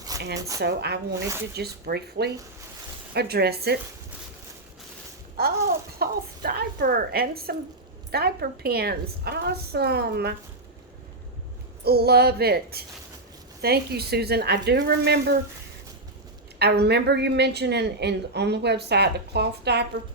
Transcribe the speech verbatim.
And so I wanted to just briefly address it. Oh, cloth diaper and some diaper pins. Awesome. Love it. Thank you, Susan. I do remember, I remember you mentioning in, on the website the cloth diaper